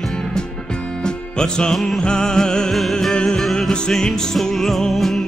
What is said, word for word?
but somehow it seems so long